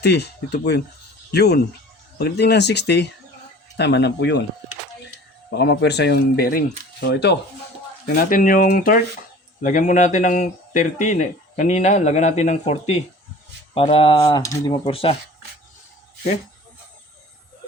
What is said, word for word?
sixty. Ito po yun. Yun. Pagdating ng sixty, tama na po yun. Baka mapwersa yung bearing. So ito. Tingnan natin yung torque. Lagyan mo natin ng thirty. Kanina, lagyan natin ng forty. Para hindi mapwersa. Okay?